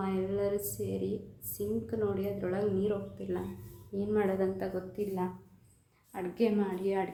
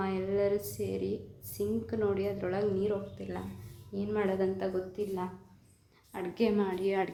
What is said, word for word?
ಎಲ್ಲರೂ ಸೇರಿ ಸಿಂಕ್ ನೋಡಿ ಅದರೊಳಗೆ ನೀರು ಹೋಗ್ತಿಲ್ಲ, ಏನು ಮಾಡೋದಂತ ಗೊತ್ತಿಲ್ಲ. ಅಡುಗೆ ಮಾಡಿ ಅಡುಗೆ